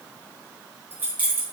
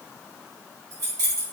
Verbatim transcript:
(no speech)